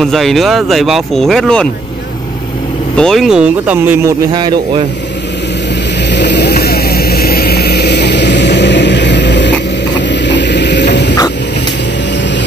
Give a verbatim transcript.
Một giày nữa, giày bao phủ hết luôn. Tối ngủ có tầm mười một mười hai độ ấy.